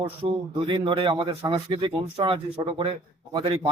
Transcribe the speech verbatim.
পরশু দুদিন ধরে আমাদের সাংস্কৃতিক অনুষ্ঠান আছে ছোট করে আমাদের এই